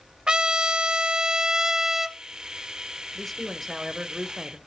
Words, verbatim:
These feelings, however, grew fainter.